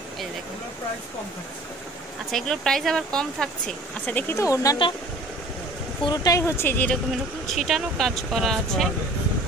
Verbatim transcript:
এই দেখুন প্রাইস কম থাকছে। আচ্ছা এগুলোর প্রাইস আবার কম থাকছে। আচ্ছা দেখি তো ওড়নাটা পুরোটাই হচ্ছে যে এরকম এরকম ছিটানো কাজ করা আছে।